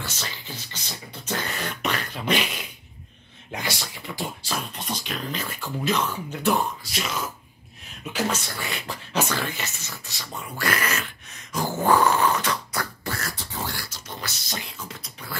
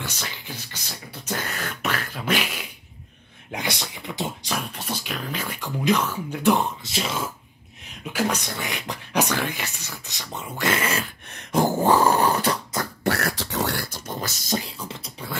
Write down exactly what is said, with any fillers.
La raza que pronto sabe todos que me voy como un hijo de dos. Lo que más se ve, hacer estas antes a lugar. Oh, tan barato que voy a tomar más aquí como tu perra.